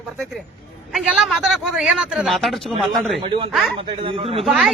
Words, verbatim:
ಬರ್ತೈತ್ರಿ ಹಂಗೆಲ್ಲಾ ಮಾತಾಡಕ್ ಹೋದ್ರೆ ಏನಾಗ್ತದ ಮಾತಾಡ್ರಿ